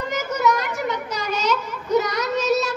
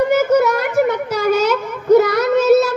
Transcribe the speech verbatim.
में कुरान चमकता है, कुरान में